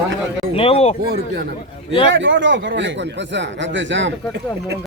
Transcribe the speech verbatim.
નેવું સો રૂપિયાના રાધે શ્યામ